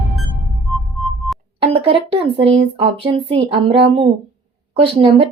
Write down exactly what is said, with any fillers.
And the correct answer is option C, Amramu. Question number